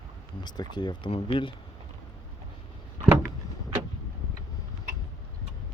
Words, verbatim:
Ось такий автомобіль.